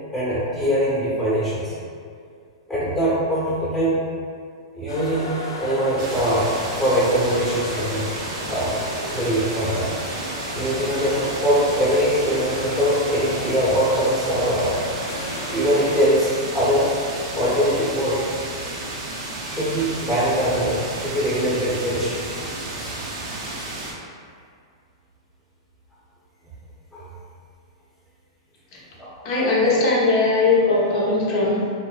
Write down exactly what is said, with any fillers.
and clearing definitions. At that point of the time, using uh, uh, for recommendations will be uh, very important. Using them for every student without any fear or concern, uh, even if there is other alternative mode, should be banned and uh, should be regulated. I understand where are you co- coming from,